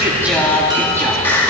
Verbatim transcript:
Good job, good job.